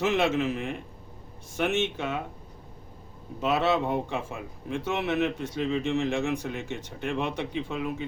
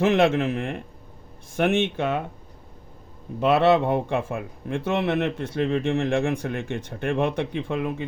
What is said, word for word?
मिथुन लग्न में शनि का बारह भाव का फल। मित्रों, मैंने पिछले वीडियो में लगन से लेकर छठे भाव तक की फलों की